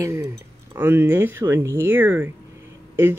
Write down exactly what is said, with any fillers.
And on this one here, it's